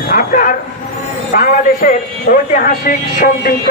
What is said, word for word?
আপনার বাংলাদেশের ঐতিহাসিক সমৃদ্ধ